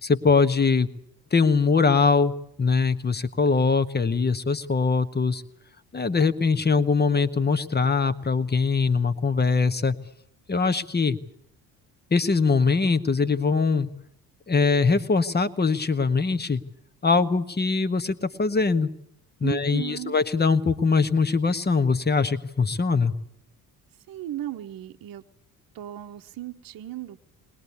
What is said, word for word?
Você pode ter um mural, né, que você coloque ali as suas fotos, né, de repente em algum momento mostrar para alguém numa conversa. Eu acho que esses momentos ele vão, eh, reforçar positivamente algo que você está fazendo, né, e isso Uhum. vai te dar um pouco mais de motivação. Você acha que funciona? Sim, não, e e eu tô sentindo